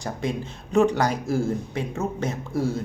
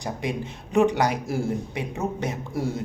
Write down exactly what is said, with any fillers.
จะเป็นลวดลายอื่นเป็นรูปแบบอื่น